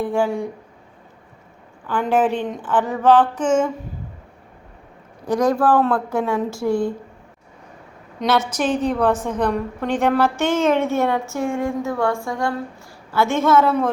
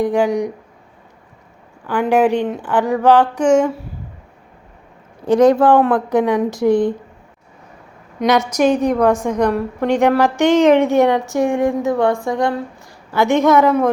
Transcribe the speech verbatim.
ஆண்டவரின் அருள்வாக்கு. இறைவா உமக்கு நன்றி. நற்செய்தி வாசகம். புனித மத்தேயு எழுதிய நற்செய்தியிலிருந்து வாசகம். அதிகாரம்